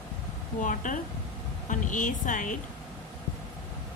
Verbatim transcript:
water on A side